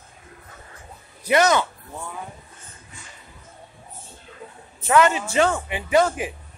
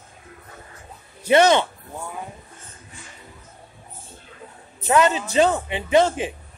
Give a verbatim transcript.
Jump. Try to jump and dunk it.